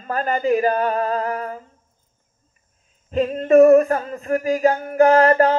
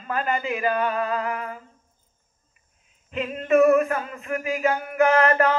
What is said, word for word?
మనదిరా హిందూ సంస్కృతి గంగాదా